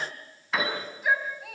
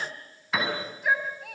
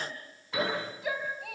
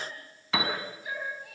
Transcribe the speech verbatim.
(no speech)